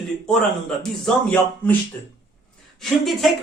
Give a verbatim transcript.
oranında bir zam yapmıştı. Şimdi tekrar